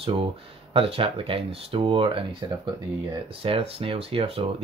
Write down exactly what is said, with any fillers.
So I had a chat with the guy in the store and he said, I've got the, uh, the cerith snails here. So